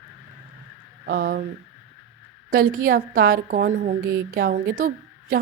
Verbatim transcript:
कल की अवतार कौन होंगे, क्या होंगे, तो